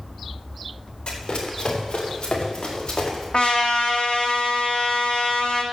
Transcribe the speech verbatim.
(no speech)